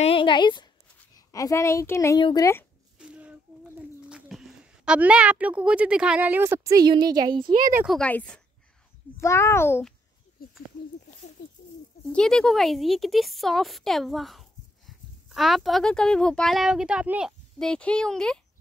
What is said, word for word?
Guys ऐसा नहीं कि नहीं उग रहे। अब मैं आप लोगों को जो दिखाने वाली हूँ वो सबसे यूनिक है। ये देखो गाइस, वाओ, ये देखो गाइस, ये कितनी सॉफ्ट है। वाह, आप अगर कभी भोपाल आए होंगे तो आपने देखे ही होंगे।